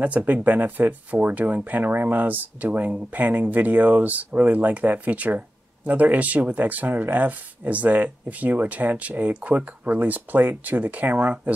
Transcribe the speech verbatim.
That's a big benefit for doing panoramas, doing panning videos. I really like that feature. Another issue with the X two hundred F is that if you attach a quick release plate to the camera, there's